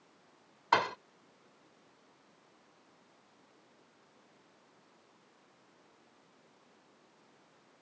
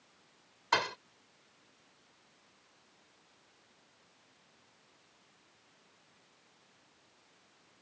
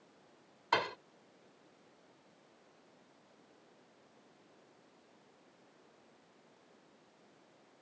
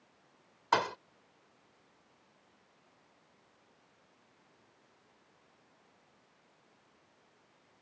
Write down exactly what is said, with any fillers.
(no speech)